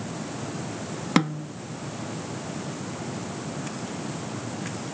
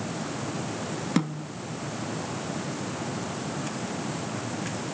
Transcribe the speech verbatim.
(no speech)